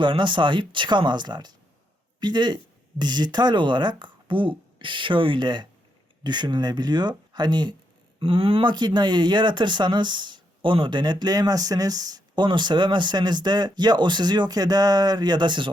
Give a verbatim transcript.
haklarına sahip çıkamazlar. Bir de dijital olarak bu şöyle düşünülebiliyor. Hani makineyi yaratırsanız onu denetleyemezsiniz. Onu sevemezseniz de ya o sizi yok eder ya da siz